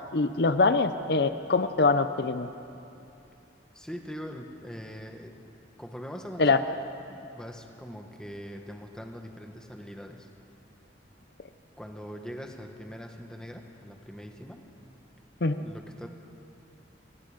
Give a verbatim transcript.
¿Y los daños, eh, cómo se van obteniendo? Sí, te digo, eh, conforme vas De avanzando, la... vas como que demostrando diferentes habilidades. Cuando llegas a la primera cinta negra, a la primerísima, lo que está